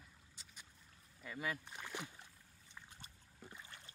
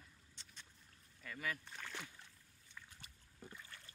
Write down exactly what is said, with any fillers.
Amen.